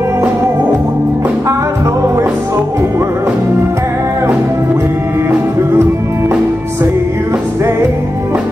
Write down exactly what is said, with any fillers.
I know it's over and we do say you stay.